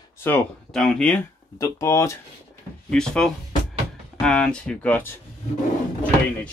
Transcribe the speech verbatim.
So down here, duck board, useful, and you've got drainage.